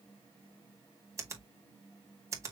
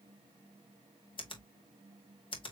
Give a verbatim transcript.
(no speech)